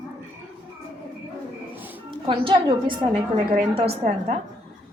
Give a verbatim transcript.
కొంచెం చూపిస్తాను నీకు దగ్గర ఎంత వస్తే అంత.